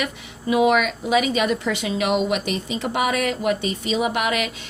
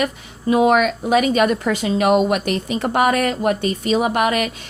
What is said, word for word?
nor letting the other person know what they think about it, what they feel about it.